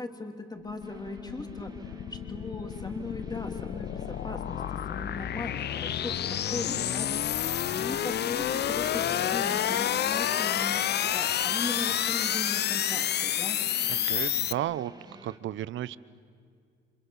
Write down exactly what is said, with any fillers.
Вот это базовое чувство, что со мной, да, со мной в безопасности, со мной нормально, хорошо, спокойно, да. И как бы а именно восстановление контакта, да. Окей, да, вот как бы вернусь